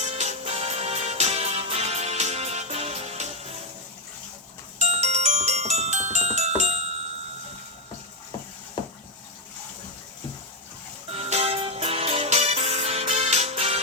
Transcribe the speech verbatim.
(no speech)